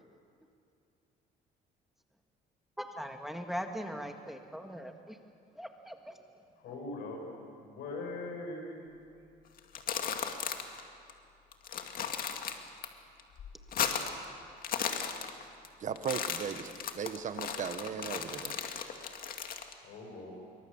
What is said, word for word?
I'm trying to run and grab dinner right quick. Hold up. Hold up. Wait. Y'all pray for Vegas. Vegas almost got ran over today.